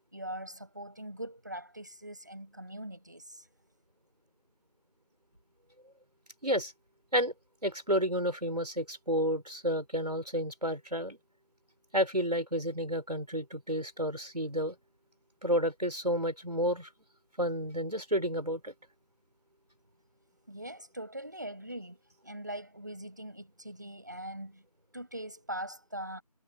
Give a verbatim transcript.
You are supporting good practices and communities. Yes, and exploring you know famous exports uh, can also inspire travel. I feel like visiting a country to taste or see the product is so much more fun than just reading about it. Yes, totally agree. And like visiting Italy and to taste pasta